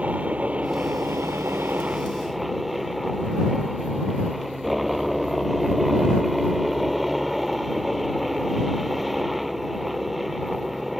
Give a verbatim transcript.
(no speech)